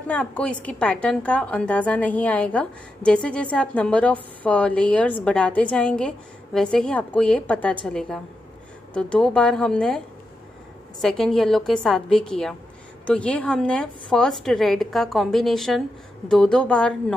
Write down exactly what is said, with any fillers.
में आपको इसकी पैटर्न का अंदाज़ा नहीं आएगा। जैसे जैसे आप नंबर ऑफ लेयर्स बढ़ाते जाएंगे वैसे ही आपको ये पता चलेगा। तो दो बार हमने सेकेंड येलो के साथ भी किया। तो ये हमने फर्स्ट रेड का कॉम्बिनेशन दो दो बार